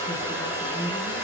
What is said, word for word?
Qu'est-ce que tu fais ?